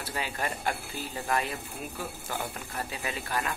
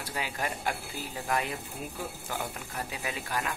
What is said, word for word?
पहुंच गए घर, अब भी लगाए भूख तो अपन खाते पहले खाना,